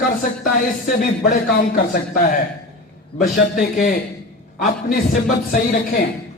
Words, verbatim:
कर सकता है, इससे भी बड़े काम कर सकता है, बशर्ते के अपनी सिबत सही रखें।